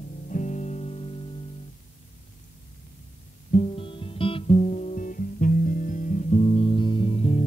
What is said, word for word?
(no speech)